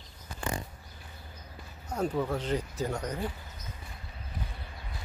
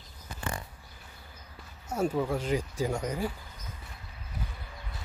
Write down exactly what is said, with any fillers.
عند الغجيت ديالنا غير